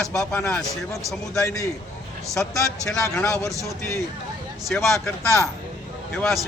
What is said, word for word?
બાપાના સેવક સમુદાયની સતત છેલ્લા ઘણા વર્ષોથી સેવા કરતા એવા